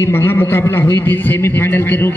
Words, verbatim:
महामुकाबला हुई थी सेमीफाइनल के रूप